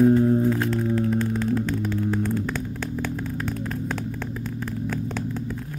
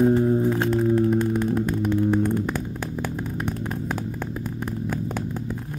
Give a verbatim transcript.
(no speech)